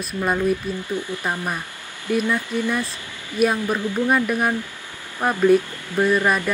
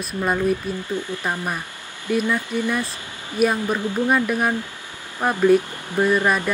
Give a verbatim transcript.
melalui pintu utama. Dinas-dinas yang berhubungan dengan publik berada